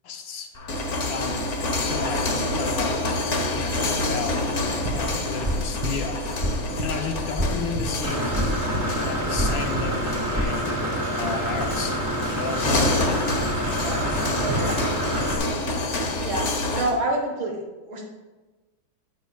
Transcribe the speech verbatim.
costs. Um, yeah, and I just don't really see the same level of uh, Alex. Yeah, no, I would completely.